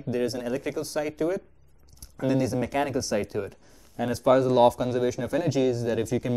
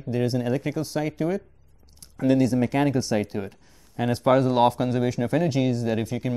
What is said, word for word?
there is an electrical side to it, and then there's a mechanical side to it. And as far as the law of conservation of energy is that if you can